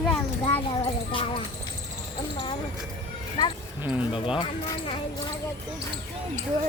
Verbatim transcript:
হুম বাবা